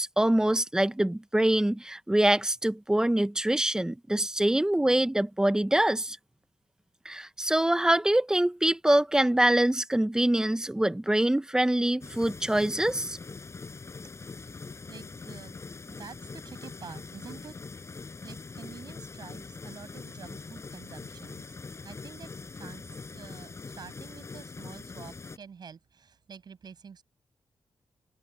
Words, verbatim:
almost like the brain reacts to poor nutrition the same way the body does. So, how do you think people can balance convenience with brain friendly food choices? Like, uh, that's the tricky part, isn't it? Like, convenience drives a lot of junk food consumption. I think that trans, uh, starting with the small swaps can help, like replacing